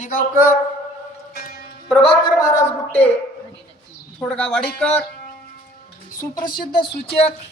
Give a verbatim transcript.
गावकर, प्रभाकर महाराज गुट्टे, थोडगावाडीकर, सुप्रसिद्ध सूचक